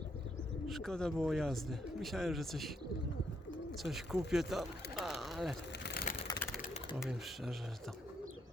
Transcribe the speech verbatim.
Szkoda było jazdy. Myślałem, że coś, coś kupię tam, ale powiem szczerze, że to